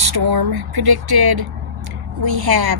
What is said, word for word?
storm predicted. We have